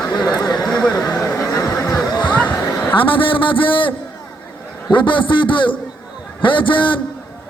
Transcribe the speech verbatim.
আমাদের মাঝে উপস্থিত হয়েছেন